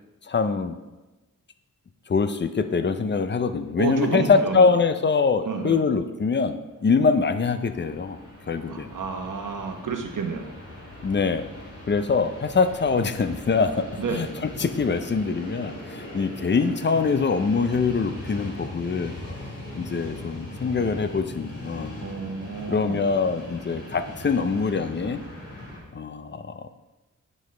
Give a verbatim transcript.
참 좋을 수 있겠다 이런 생각을 하거든요. 어 왜냐면 저도 회사 동의합니다. 차원에서 음. 효율을 높이면 일만 많이 하게 돼요, 결국엔. 아 그럴 수 있겠네요. 네. 그래서 회사 차원이 아니라 네. 솔직히 말씀드리면 이 개인 차원에서 업무 효율을 높이는 법을 인제 좀 생각을 해 보시면 음. 그러면 인제 같은 업무량에 어